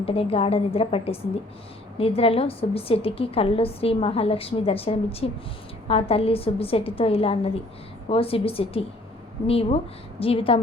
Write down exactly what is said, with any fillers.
వెంటనే గాఢ నిద్ర పట్టేసింది. నిద్రలో సుబ్బిశెట్టికి కలలో శ్రీ మహాలక్ష్మి దర్శనమిచ్చి ఆ తల్లి సుబ్బిశెట్టితో ఇలా అన్నది. ఓ సుబ్బిశెట్టి, నీవు జీవితం